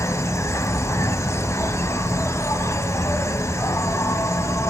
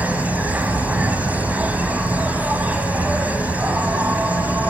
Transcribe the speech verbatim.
(no speech)